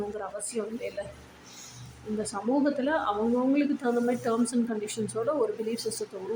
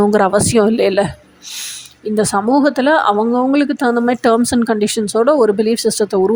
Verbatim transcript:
ங்கிற அவசியம் இல்லைல்ல. இந்த சமூகத்தில் அவங்கவுங்களுக்கு தகுந்த மாதிரி டேர்ம்ஸ் அண்ட் கண்டிஷன்ஸோட ஒரு பிலீஃப் சிஸ்டத்தை உரு